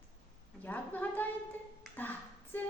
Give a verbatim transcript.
Як ви гадаєте? Так, це